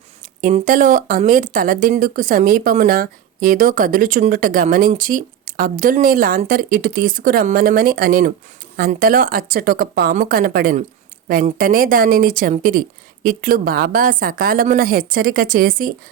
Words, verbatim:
ఇంతలో అమీర్ తలదిండుకు సమీపమున ఏదో కదులుచుండుట గమనించి అబ్దుల్ని లాంతర్ ఇటు తీసుకురమ్మనమని అనెను. అంతలో అచ్చటొక పాము కనపడెను. వెంటనే దానిని చంపిరి. ఇట్లు బాబా సకాలమున హెచ్చరిక చేసి